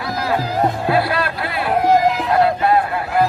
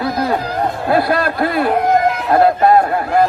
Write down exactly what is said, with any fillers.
Pushar